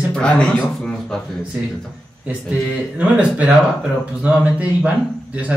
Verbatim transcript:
personas. Ah, y yo fuimos parte de sí. Este, no me lo esperaba, pero pues nuevamente Iván, ya sabes,